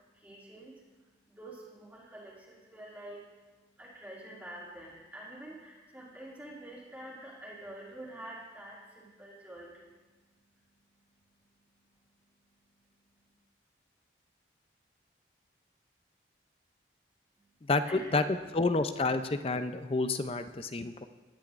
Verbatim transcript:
keychains. Those small collections were like a treasure back then. And even sometimes I wish that the adulthood had that simple joy too. That wa- that is so nostalgic and wholesome at the same point.